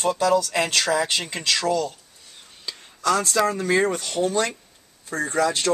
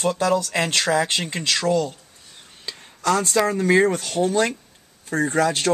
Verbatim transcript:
foot pedals, and traction control. OnStar in the mirror with HomeLink for your garage door.